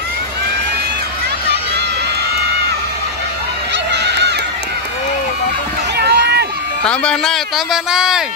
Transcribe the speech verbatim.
Tambah naik, tambah naik.